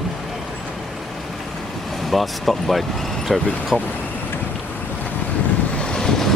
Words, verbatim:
Bus stopped by traffic cop.